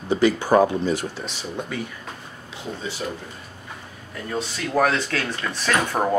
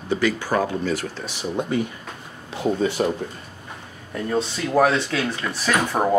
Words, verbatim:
the big problem is with this. So let me pull this open, and you'll see why this game has been sitting for a while.